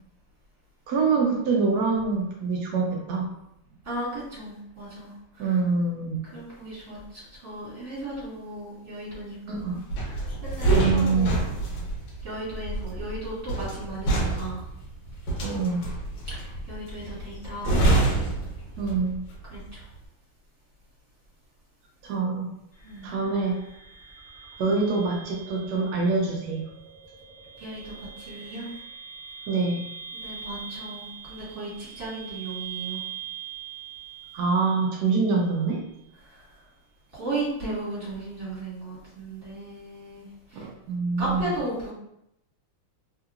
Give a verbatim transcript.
그러면 그때 너랑 보기 좋았겠다. 아, 그쵸. 맞아. 음, 그럼 보기 좋았죠. 저 회사도 여의도니까 음, 맨날 음, 하고 여의도에서 여의도 또 맛집 많으니까 음, 여의도에서 데이트하고 음. 그랬죠. 저 다음에 여의도 맛집도 좀 알려주세요. 여의도 맛집이요? 네. 네, 많죠. 근데 거의 직장인들 용이에요. 아, 점심 장사네? 거의 대부분 정신장사인 것 같은데 음, 카페도